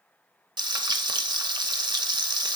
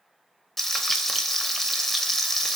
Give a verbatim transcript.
(no speech)